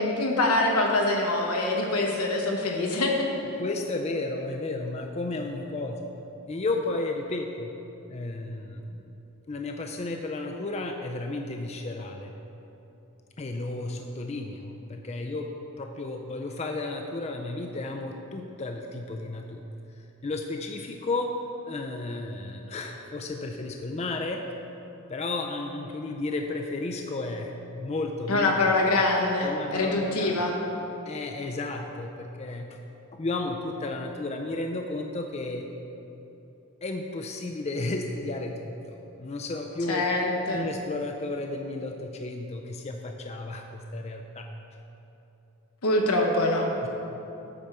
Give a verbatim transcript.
Imparare qualcosa di nuovo e di questo ne son felice. Questo è vero, è vero, ma come ogni cosa. E io poi ripeto, ehm, la mia passione per la natura è veramente viscerale e lo sottolineo, perché io proprio voglio fare della natura la mia vita e amo tutto il tipo di natura. Nello specifico, eh, forse preferisco il mare, però anche lì dire preferisco è molto... È una parola grande, riduttiva. Eh, esatto, perché io amo tutta la natura, mi rendo conto che è impossibile studiare tutto. Non sono più certo. un esploratore del milleottocento che si affacciava a questa realtà. Purtroppo no.